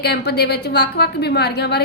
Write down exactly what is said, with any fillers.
camp ਦੇ ਵਿੱਚ ਵੱਖ-ਵੱਖ ਬਿਮਾਰੀਆਂ ਬਾਰੇ